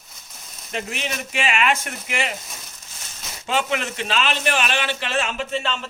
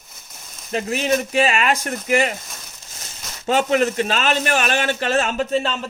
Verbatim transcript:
இந்த க்ரீன் இருக்குது, ஆஷ் இருக்குது, பர்பிள் இருக்குது. நாலுமே அழகான கலர். ஐம்பத்தி ரெண்டு ஐம்பத்தி